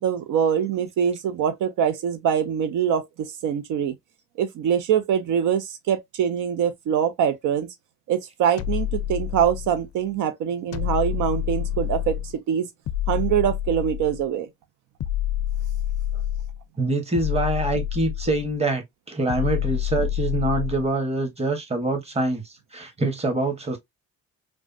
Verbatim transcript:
the world may face a water crisis by middle of this century. If glacier-fed rivers kept changing their flow patterns, it's frightening to think how something happening in high mountains could affect cities hundreds of kilometers away. This is why I keep saying that climate research is not about, just about science, it's about